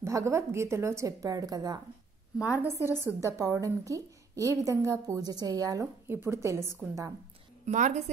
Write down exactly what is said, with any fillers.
భగవద్గీతలో చెప్పాడు కదా. మార్గశిర శుద్ధ పౌర్ణమికి ఏ విధంగా పూజ చేయాలో ఇప్పుడు తెలుసుకుందాం. మార్గశిర